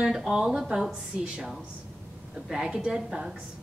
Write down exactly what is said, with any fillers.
Learned all about seashells, a bag of dead bugs,